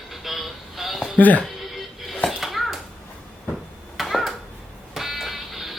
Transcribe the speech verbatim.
对不对？